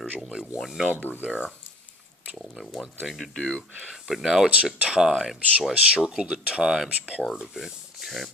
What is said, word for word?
There's only one number there. It's only one thing to do. But now it's at times, so I circled the times part of it. Okay.